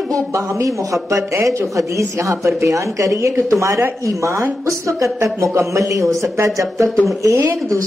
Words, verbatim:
वो बाहमी मोहब्बत है जो हदीस यहाँ पर बयान करी है कि तुम्हारा ईमान उस वक्त तक मुकम्मल नहीं हो सकता जब तक तुम एक दूसरे